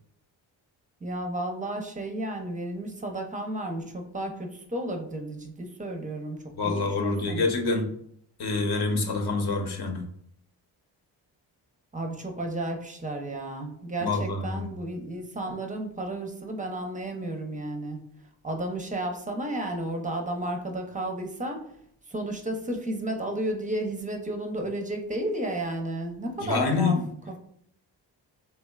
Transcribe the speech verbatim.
Ya vallahi şey yani verilmiş sadakan varmış. Çok daha kötüsü de olabilirdi. Ciddi söylüyorum. Çok Vallahi geçmiş olur diye. olsun. Gerçekten e, verilmiş sadakamız varmış yani. Abi çok acayip işler ya. Vallahi. Gerçekten bu in- insanların para hırsını ben anlayamıyorum yani. Adamı şey yapsana yani orada adam arkada kaldıysa sonuçta sırf hizmet alıyor diye hizmet yolunda ölecek değil ya yani. Ne Ya kadar tuhaf. aynen. Kaf-